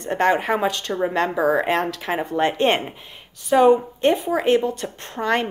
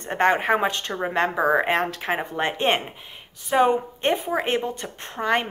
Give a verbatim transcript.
about how much to remember and kind of let in. So if we're able to prime